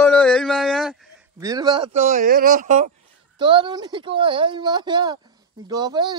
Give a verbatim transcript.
हे माया बिरुवा त हेर तरुनीको हे माया गफै